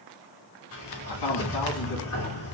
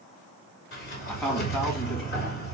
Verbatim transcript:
I found a thousand different